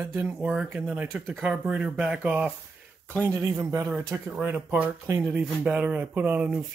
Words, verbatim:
It didn't work, and then I took the carburetor back off, cleaned it even better. I took it right apart, cleaned it even better. I put on a new